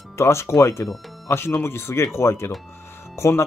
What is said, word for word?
と足怖いけど、足の向きすげえ怖いけど、こんな